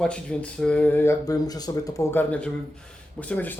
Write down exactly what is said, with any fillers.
płacić, więc jakby muszę sobie to poogarniać, żeby, bo chcemy gdzieś tam